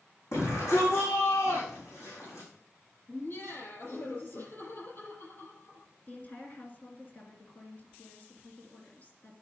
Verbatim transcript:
Come on! Yes! The entire household discovered, according to Pierre's supposed orders, that